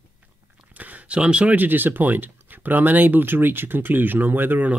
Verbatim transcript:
So I'm sorry to disappoint, but I'm unable to reach a conclusion on whether or not